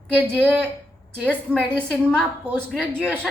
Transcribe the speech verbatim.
કે જે chest મેડિસિનમાં post graduation